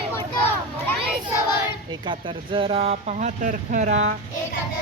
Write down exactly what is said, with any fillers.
एका तर जरा पहा तर खरा